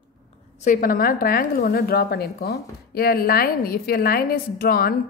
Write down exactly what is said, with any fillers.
So, இப்போ நம்ம triangle ஒன்று draw பண்ணிருக்கோம். A line, if a line is drawn